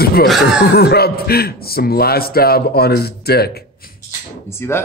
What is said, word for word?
About to rub some last dab on his dick. You see that?